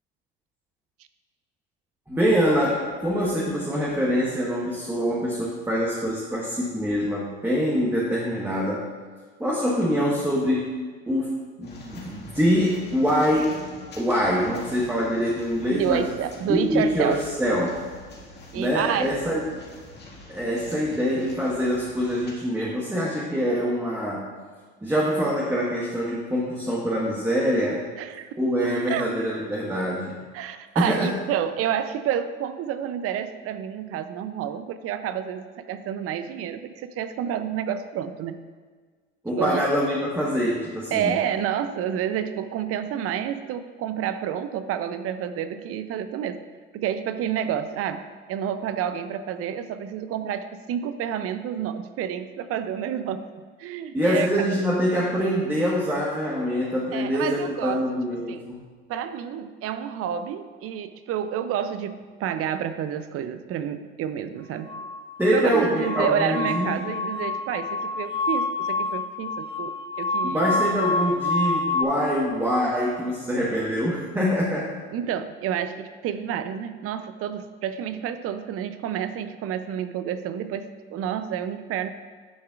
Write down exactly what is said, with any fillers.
Bem, Ana, como eu sei que você é uma referência, uma pessoa, uma pessoa que faz as coisas para si mesma, bem determinada, qual a sua opinião sobre o D I Y? Não sei falar direito em inglês, Do mas it, do it do it yourself. yourself, E, né? ah, Essa, essa ideia de fazer as coisas a gente mesmo, você acha que é uma. Já ouviu falar daquela questão de compulsão pela miséria? Ou é verdadeira liberdade? ah, então, eu acho que pela confusão pela miséria, pra mim, no caso, não rola, porque eu acabo, às vezes, gastando mais dinheiro do que se eu tivesse comprado um negócio pronto, né? Ou Tipo, pagar alguém para fazer, tipo assim. é, nossa, às vezes é tipo, compensa mais tu comprar pronto ou pagar alguém pra fazer do que fazer tu mesmo. Porque é tipo aquele negócio, ah, eu não vou pagar alguém pra fazer, eu só preciso comprar tipo cinco ferramentas no- diferentes pra fazer o negócio. E E às aí, vezes a gente ainda tem que aprender a usar a ferramenta, é, aprender a mas eu executar o gosto, tipo assim, movimento. pra mim é um hobby e tipo, eu, eu gosto de pagar pra fazer as coisas pra mim, eu mesma, sabe? Tipo, eu Teve gosto de algum, dizer, olhar na algum minha casa e dia, dizer, tipo, ah, isso aqui foi eu que fiz, isso aqui foi eu que fiz, ou, tipo, eu que. mas teve algum D I Y que você se arrependeu? Então, eu acho que tipo, teve vários, né? Nossa, todos, praticamente quase todos. Quando a gente começa, a gente começa numa empolgação, depois, tipo, nossa, é um inferno.